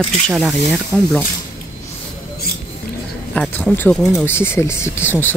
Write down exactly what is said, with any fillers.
capuche à l'arrière en blanc. À trente euros, on a aussi celles-ci qui sont